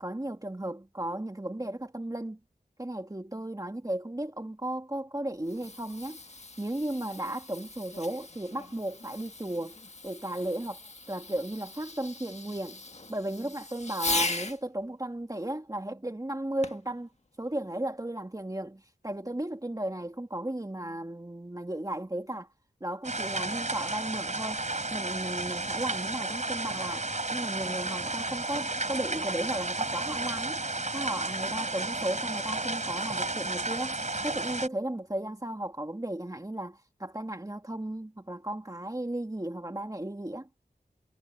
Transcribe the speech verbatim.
có nhiều trường hợp có những cái vấn đề rất là tâm linh. Cái này thì tôi nói như thế không biết ông có có có để ý hay không nhé. Nếu như mà đã trúng xổ số thì bắt buộc phải đi chùa để trả lễ hoặc là kiểu như là phát tâm thiện nguyện. Bởi vì như lúc nãy tôi bảo là nếu như tôi trúng một trăm tỷ á, là hết đến năm mươi phần trăm số tiền ấy là tôi đi làm thiện nguyện. Tại vì tôi biết là trên đời này không có cái gì mà mà dễ dãi như thế cả. Đó cũng chỉ là nhân quả vay mượn thôi. Mình, mình, mình phải làm thế nào cho nó cân bằng lại. Nhưng mà nhiều người họ ta không có có để ý cái đấy, hoặc là người ta quá hoang mang á. Họ người ta trúng số xong người ta không có làm được chuyện này kia. Thế tự nhiên tôi thấy là một thời gian sau họ có vấn đề, chẳng hạn như là gặp tai nạn giao thông hoặc là con cái ly dị hoặc là ba mẹ ly dị á.